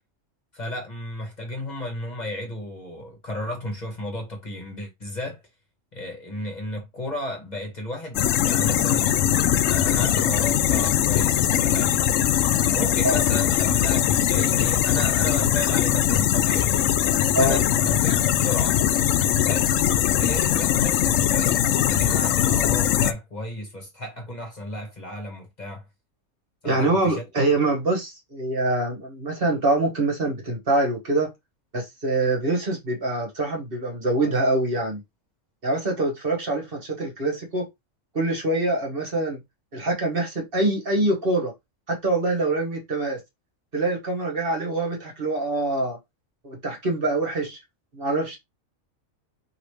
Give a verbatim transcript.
فلا محتاجين هم ان هم يعيدوا قراراتهم شويه في موضوع التقييم بالذات. آه، ان ان الكوره بقت الواحد يعني مثلا انا أنا عندي مهارات كويسه في اللعب. ممكن مثلا لو لاعب مش جايني انا انا بتفرج عليه مثلا طبيعي، انا اه بطير بسرعه فاهم، فينزل ويحسب شويه لكن انا عندي مهارات ولاعب كويس واستحق اكون احسن لاعب في العالم وبتاع. يعني فالواحد هو بيشجع. هي ما بص هي مثلا انت اه ممكن مثلا بتنفعل وكده، بس آه، فينيسيوس بيبقى بصراحة بيبقى مزودها قوي يعني. يعني مثلا انت ما بتتفرجش عليه في ماتشات الكلاسيكو، كل شويه مثلا الحكم يحسب اي اي كوره، حتى والله لو رمي التماس تلاقي الكاميرا جايه عليه وهو بيضحك اللي هو اه والتحكيم بقى وحش ما اعرفش.